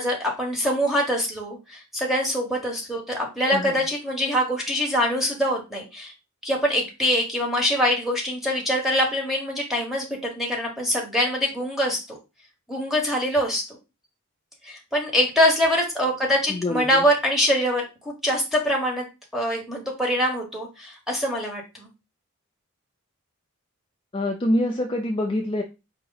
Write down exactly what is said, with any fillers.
जर आपण समूहात असलो, सगळ्यांसोबत असलो, तर आपल्याला हं, हं. कदाचित म्हणजे ह्या गोष्टीची जाणीवसुद्धा होत नाही, की आपण एकटे आहे किंवा मग अशा वाईट गोष्टींचा विचार करायला आपल्याला मेन म्हणजे टाईमच भेटत नाही. कारण आपण सगळ्यांमध्ये गुंग असतो. गुंग झालेलो असतो. पण एकटं असल्यावरच अ, कदाचित बरोबर. मनावर आणि शरीरावर खूप जास्त प्रमाणात अ, एक म्हणतो परिणाम होतो, असं मला वाटतं. अ, तुम्ही असं कधी बघितलंय